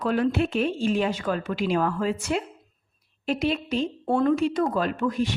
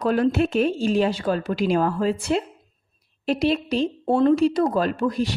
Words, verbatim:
কলম থেকে ইলিয়াস গল্পটি নেওয়া হয়েছে। এটি একটি অনূদিত গল্প হিসেবে